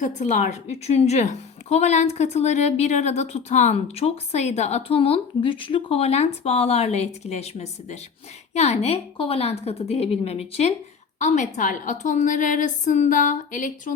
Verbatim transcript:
katılar. Üçüncü, kovalent katıları bir arada tutan çok sayıda atomun güçlü kovalent bağlarla etkileşmesidir. Yani kovalent katı diyebilmem için ametal atomları arasında elektron